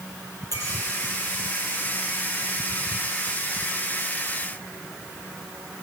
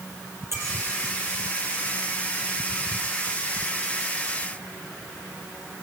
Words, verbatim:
(no speech)